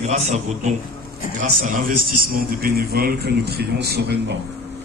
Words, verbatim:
grâce à vos dons, grâce à l'investissement des bénévoles que nous prions sereinement.